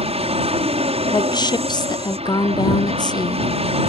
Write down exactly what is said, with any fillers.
like ships that have gone down at sea.